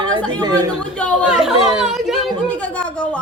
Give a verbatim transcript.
Sa iyo ano mo, jowa mo. Hindi mo hindi ka gagawa.